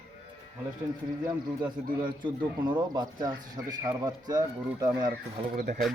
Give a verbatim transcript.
Holstein Friesian দুধ আছে দুই চোদ্দো পনেরো, বাচ্চা আছে সাথে সার বাচ্চা। গরুটা আমি আর একটু ভালো করে দেখাই।